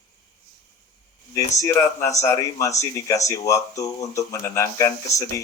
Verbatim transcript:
Desi Ratnasari masih dikasih waktu untuk menenangkan kesedihan